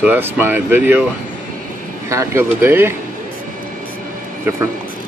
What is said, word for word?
So that's my video hack of the day. Different